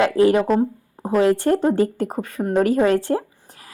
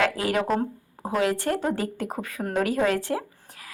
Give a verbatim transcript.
এইরকম হয়েছে, তো দেখতে খুব সুন্দরই হয়েছে।